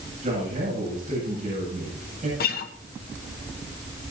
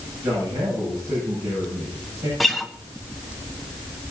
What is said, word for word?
John Campbell was taking care of me.